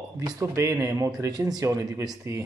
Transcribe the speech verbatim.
Ho visto bene molte recensioni di questi